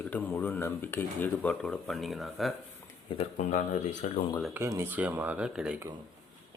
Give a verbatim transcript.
கிட்ட முழு நம்பிக்கை ஈடுபாட்டோடு பண்ணிங்கனாக்கா இதற்குண்டான ரிசல்ட் உங்களுக்கு நிச்சயமாக கிடைக்கும்.